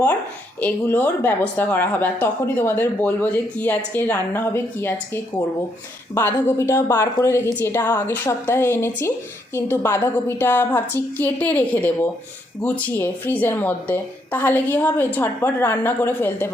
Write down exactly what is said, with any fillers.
পর এগুলোর ব্যবস্থা করা হবে। আর তখনই তোমাদের বলবো যে কি আজকে রান্না হবে, কি আজকে করব। বাঁধাকপিটাও বার করে রেখেছি, এটা আগের সপ্তাহে এনেছি, কিন্তু বাঁধাকপিটা ভাবছি কেটে রেখে দেব গুছিয়ে ফ্রিজের মধ্যে, তাহলে কি হবে ঝটপট রান্না করে ফেলতে